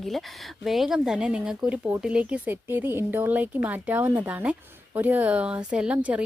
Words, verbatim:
വേഗം തന്നെ നിങ്ങൾക്ക് ഒരു പോട്ടിലേക്ക് സെറ്റ് ചെയ്ത് ഇൻഡോറിലേക്ക് മാറ്റാവുന്നതാണ്. ഒരു സെല്ലം ചെറിയ